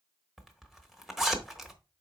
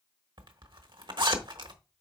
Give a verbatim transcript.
(no speech)